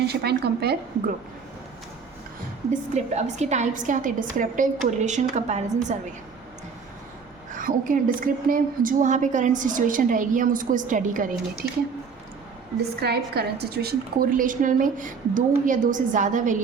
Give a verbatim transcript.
Relationship and compare group. Descriptive, अब इसके types क्या थे? डिस्क्रिप्टिव, कोरिलेशन, कंपैरिजन, सर्वे। ओके, डिस्क्रिप्टिव जो वहाँ पे करंट सिचुएशन रहेगी हम उसको स्टडी करेंगे, ठीक है। Describe current situation. कोरिलेशनल में दो या दो से ज़्यादा वेरिएबल